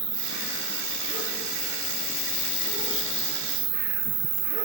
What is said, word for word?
(no speech)